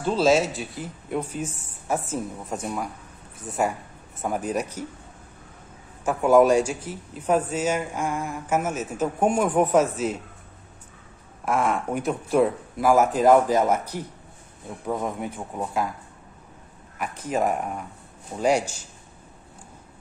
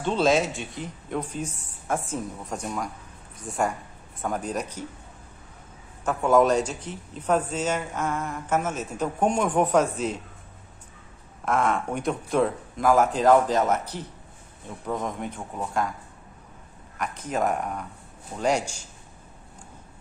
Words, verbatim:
Do L E D aqui, eu fiz assim, eu vou fazer uma, fiz essa, essa madeira aqui, tá, colar o L E D aqui e fazer a, a canaleta. Então, como eu vou fazer a, o interruptor na lateral dela aqui, eu provavelmente vou colocar aqui ela, a, o L E D,